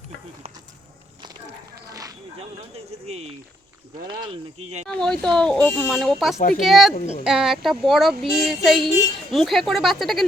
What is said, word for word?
ওই তো মানে ওপাশ থেকে একটা বড় বি সেই মুখে করে বাচ্চাটাকে